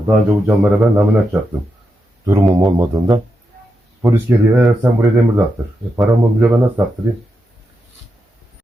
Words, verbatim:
Daha önce bu camlara ben laminat yaptım. Durumum olmadığında. Polis geliyor, eğer sen buraya demir de attır. E, param olunca ben nasıl attırayım?